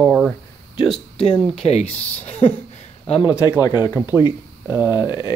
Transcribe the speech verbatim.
Or just in case. I'm going to take like a complete uh,